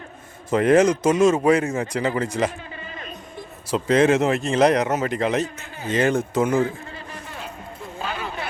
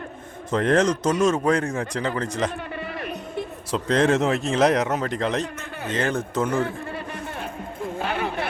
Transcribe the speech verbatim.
So ஏழு தொண்ணூறு போயிருக்குண்ணா சின்ன குனிச்சில். ஸோ பேர் எதுவும் வைக்கிங்களா? எர்ரம்பட்டி காலை ஏழு தொண்ணூறு.